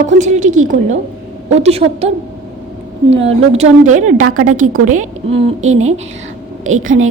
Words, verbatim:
তখন ছেলেটি কী করলো, অতি সত্বর লোকজনদের ডাকাডাকি করে এনে এখানে